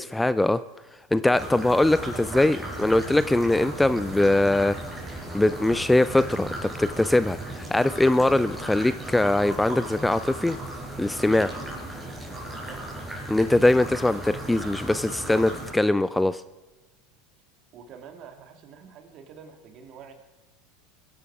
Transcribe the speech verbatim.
في حاجة اه. انت طب هقول لك انت ازاي، ما انا قلت لك ان انت ب... ب... مش هي فطرة انت بتكتسبها. عارف ايه المهارة اللي بتخليك آه، يبقى عندك ذكاء عاطفي؟ الاستماع. ان انت دايما تسمع بتركيز، مش بس تستنى تتكلم وخلاص. وكمان انا حاسس ان احنا حاجه زي كده محتاجين نوعي